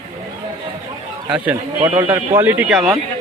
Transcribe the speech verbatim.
আসেন পটলটার কোয়ালিটি কেমন।